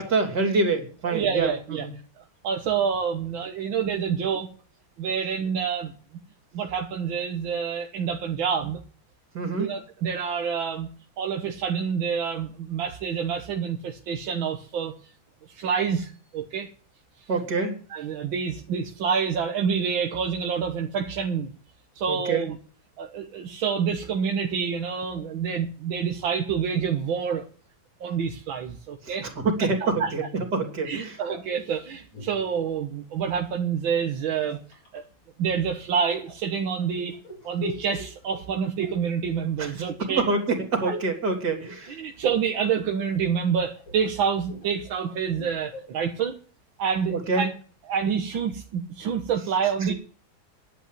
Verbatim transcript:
the healthy way. Fine. Yeah, Yeah. yeah, yeah. Mhm. Also, um, uh, you know, there's a joke wherein uh, what happens is uh, in the Punjab, you know, Mhm. there are um, all of a sudden there are mass, there's a massive infestation of uh, flies. Okay, Okay. and, uh, these these flies are everywhere, causing a lot of infection. Okay. So, uh, uh, so this community, you know, they they decide to wage a war on these flies. Okay. Okay. Okay. Okay. Okay, so so what happens is uh, there's a fly sitting on the on the chest of one of the community members. Okay, Okay. Okay. Okay. so the other community member takes out takes out his uh, rifle and and Okay. and he shoots shoots the fly on the